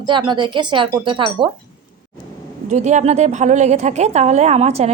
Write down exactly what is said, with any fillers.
আপনাদেরকে শেয়ার করতে থাকবো। যদি আপনাদের ভালো লেগে থাকে তাহলে আমার চ্যানেল